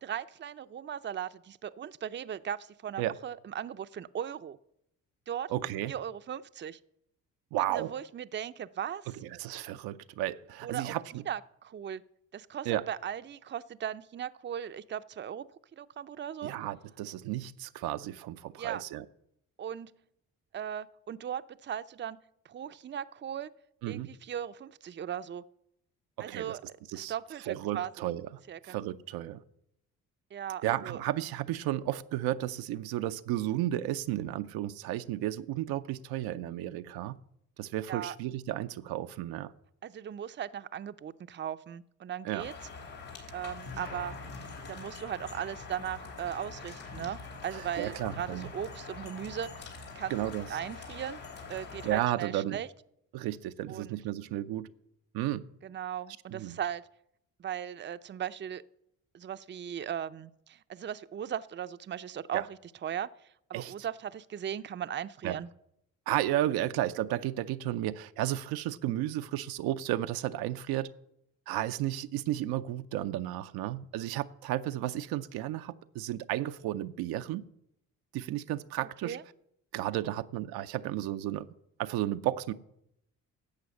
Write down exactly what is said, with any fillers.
drei kleine Roma-Salate, die es bei uns bei REWE gab's die vor 'ner Ja. Woche im Angebot für 'n Euro. Dort vier Okay. Euro fünfzig. Ne, wo Wow. ich mir denke: „Was?“ Okay, das ist verrückt, weil also, Oder ich auch habe schon Chinakohl. Das kostet Ja. bei Aldi kostet dann Chinakohl, ich glaube, zwei Euro pro Kilogramm oder so. Ja, d das ist nichts quasi vom vom Ja, Preis her. und äh, und dort bezahlst du dann pro Chinakohl irgendwie Mhm. vier Euro fünfzig oder so. Okay, Also, das ist das das ist Doppelte verrückt quasi teuer, circa. verrückt teuer. Ja, Ja, also ha habe ich habe ich schon oft gehört, dass das irgendwie so das „gesunde Essen“ in Anführungszeichen wäre so unglaublich teuer in Amerika. Das wäre voll Ja. schwierig, da einzukaufen, ja. Also, du musst halt nach Angeboten kaufen und dann Ja. geht's. Ähm, aber da musst du halt auch alles danach, äh, ausrichten, ne? Also, Ja weil klar, grade so dann Obst und Gemüse kannst du Genau nicht das. einfrieren, äh, geht halt Ja, da schnell dann schlecht. richtig, dann ist es nicht Und mehr so schnell gut. Mhm. Genau. Und das ist Stimmt. halt weil, äh, zum Beispiel so was wie, ähm also, so was wie O-Saft oder so zum Beispiel ist dort auch Ja. richtig teuer, aber Echt? O-Saft hatte ich gesehen, kann man Ja. einfrieren. Ah, ja, ja klar, ich glaube, da geht da geht schon mehr. Ja, so frisches Gemüse, frisches Obst, wenn man das halt einfriert, ah, ist nicht ist nicht immer gut dann danach, ne? Also, ich habe teilweise was ich ganz gerne habe, sind eingefrorene Beeren. Die finde ich ganz praktisch. Okay. Grade da hat man ah, ich habe ja immer so so 'ne einfach so 'ne Box mit